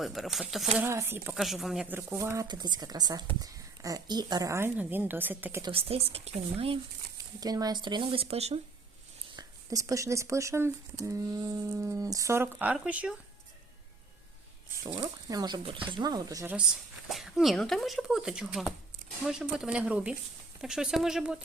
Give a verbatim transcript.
Виберу фотографії, покажу вам, як друкувати, десь яка краса. І реально він досить таки товстий, скільки він має. Скільки він має сторінок, десь пишемо. Десь пише, десь пише. сорок аркушів. сорок, не може бути, щось мало дуже раз. Ні, ну то може бути, чого. Може бути, вони грубі. Так що все може бути.